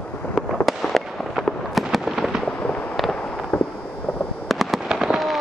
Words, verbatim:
(no speech)